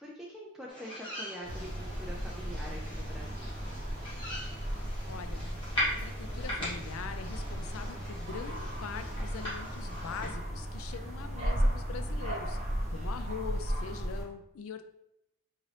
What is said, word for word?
Por que que é importante apoiar a agricultura familiar aqui no Brasil? Olha, a agricultura familiar é responsável por grande parte dos alimentos básicos que chegam à mesa dos brasileiros, como arroz, feijão e hortaliças.